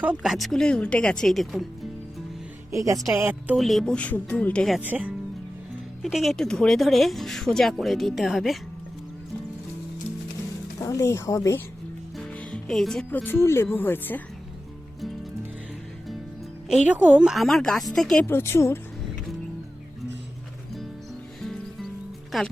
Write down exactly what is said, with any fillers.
সব গাছগুলোই উল্টে গেছে। এই দেখুন, এই গাছটা এত লেবু শুদ্ধ উল্টে গেছে। এটাকে একটু ধরে ধরে সোজা করে দিতে হবে, তাহলেই হবে। এই যে প্রচুর লেবু হয়েছে। এইরকম আমার গাছ থেকে প্রচুর